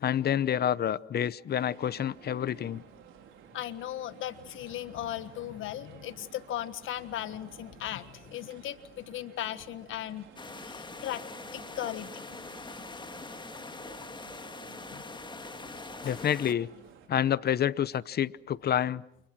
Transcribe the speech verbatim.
And then there are uh, days when I question everything. I know that feeling all too well. It's the constant balancing act, isn't it, between passion and practicality? Definitely. And the pressure to succeed, to climb.